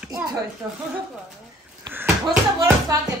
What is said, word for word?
Ito, ito. Basta mo lang sa akin.